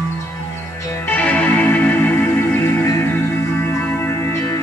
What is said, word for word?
(no speech)